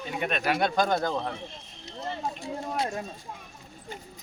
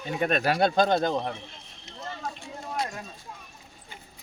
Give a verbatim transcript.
એને કહેતા જંગલ ફરવા જવું સારું.